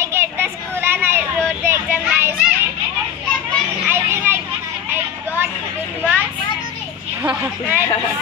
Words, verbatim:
I get the school and I wrote the exam nicely. I think I, I got good marks.